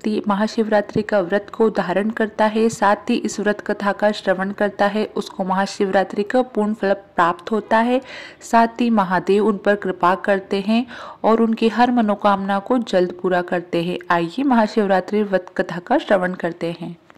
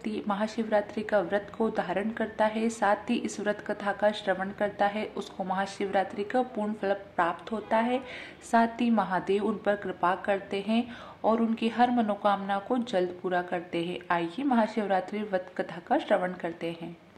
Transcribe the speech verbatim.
व्यक्ति महाशिवरात्रि का व्रत को धारण करता है, साथ ही इस व्रत कथा का श्रवण करता है, उसको महाशिवरात्रि का पूर्ण फल प्राप्त होता है। साथ ही महादेव उन पर कृपा करते हैं और उनकी हर मनोकामना को जल्द पूरा करते हैं। आइए महाशिवरात्रि व्रत कथा का श्रवण करते हैं।